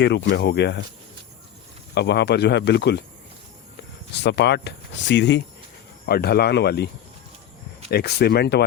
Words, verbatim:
के रूप में हो गया है। अब वहाँ पर जो है बिल्कुल सपाट, सीधी और ढलान वाली एक सीमेंट वाली